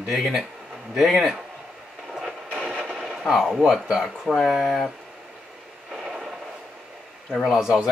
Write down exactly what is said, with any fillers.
Digging it. Digging it. Oh, what the crap. I didn't realize I was